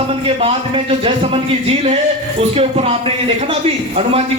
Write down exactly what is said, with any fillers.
जयसमंद के बाद में जो जयसमंद की झील है उसके ऊपर आपने ये देखा ना अभी हनुमान जी